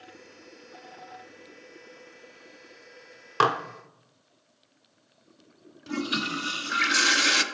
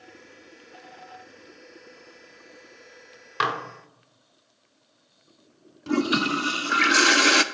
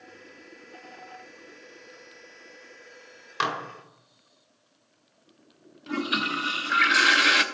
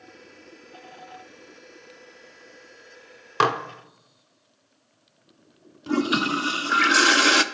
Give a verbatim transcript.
(no speech)